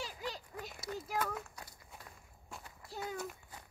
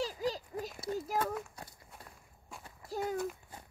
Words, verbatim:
video to